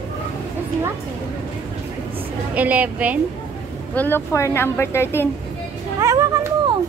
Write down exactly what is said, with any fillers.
There's nothing. eleven. We'll look for number thirteen. Ay, hawakan mo.